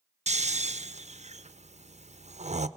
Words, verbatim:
(no speech)